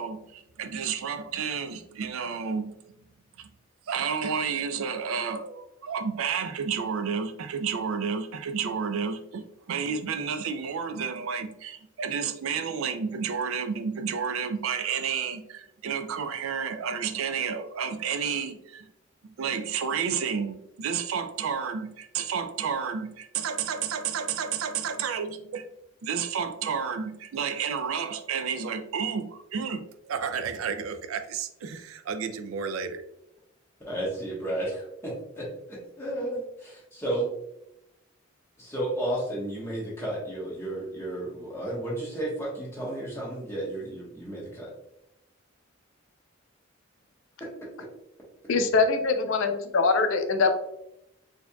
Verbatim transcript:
a disruptive, you know, I don't want to use a, a, a bad pejorative, pejorative, pejorative, but he's been nothing more than like a dismantling pejorative and pejorative by any, you know, coherent understanding of, of any, like, phrasing. This fucktard, this fucktard, fuck, fuck, fuck, fuck, fuck, fuck, fucktard. This fucktard, like, interrupts, and he's like, ooh, ooh. All right, I gotta go, guys. I'll get you more later. All right, see you, Brad. so, so Austin, you made the cut. You, you're, you're. Uh, what did you say? Fuck you, Tony, or something? Yeah, you, you, you made the cut. You said he didn't want his daughter to end up